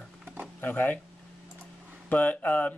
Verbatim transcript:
Okay? But uh,